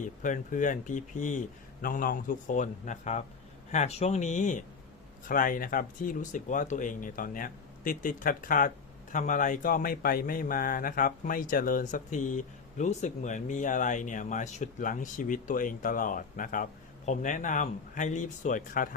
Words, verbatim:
เพื่อนๆพี่ๆน้องๆทุกคนนะครับหากช่วงนี้ใครนะครับที่รู้สึกว่าตัวเองในตอนนี้ติดติดขัดขัดทำอะไรก็ไม่ไปไม่มานะครับไม่เจริญสักทีรู้สึกเหมือนมีอะไรเนี่ยมาฉุดรั้งชีวิตตัวเองตลอดนะครับผมแนะนำให้รีบสวดคาถา